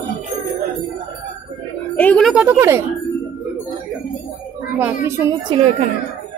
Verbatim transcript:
এইগুলো কত করে? বাহ, কি সুন্দর ছিল এখানে।